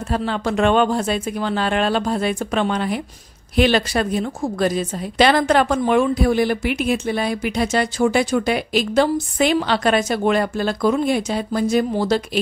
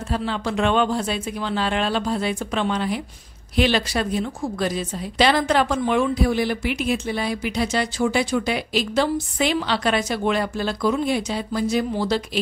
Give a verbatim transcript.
पदार्थांना आपण रवा भाजायचं किंवा नारळाला भाजायचं प्रमाण आहे हे लक्षात घेणं खूप गरजेचं आहे। त्यानंतर आपण मळून ठेवलेलं पीठ घेतलेलं आहे। पिठाच्या छोट्या छोट्या एकदम सेम आकाराच्या गोळ्या आपल्याला करून घ्यायच्या आहेत म्हणजे मोदक